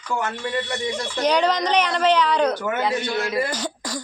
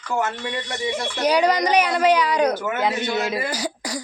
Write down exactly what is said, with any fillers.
One minute లో చేసేస్తా. ఏడు వందల ఎనభై ఆరు చూడండి చూడండి